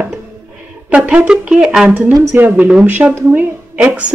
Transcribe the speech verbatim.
pathetic के antonyms या विलोम शब्द हुए एक्स